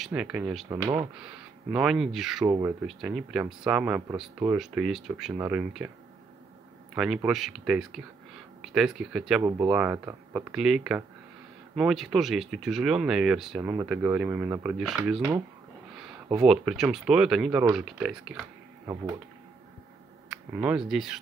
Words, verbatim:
конечно, но, но они дешевые, то есть они прям самое простое, что есть вообще на рынке. Они проще китайских. У китайских хотя бы была эта подклейка. Но у этих тоже есть утяжеленная версия, но мы-то говорим именно про дешевизну. Вот, причем стоят они дороже китайских. Вот. Но здесь